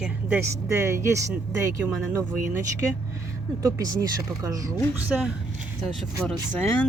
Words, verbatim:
Десь, де є деякі у мене новиночки, то пізніше покажу все. Це ось флуоресцент.